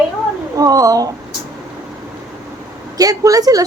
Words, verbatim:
ও কে খুলেছিল